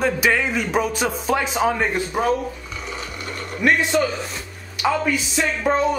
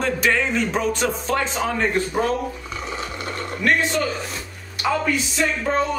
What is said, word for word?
the daily, bro, to flex on niggas, bro. Niggas, so I'll be sick, bro.